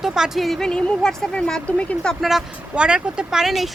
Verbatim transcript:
দ্রুত পাঠিয়ে দিবেন। ইমো হোয়াটসঅ্যাপের মাধ্যমে কিন্তু আপনারা অর্ডার করতে পারেন। এই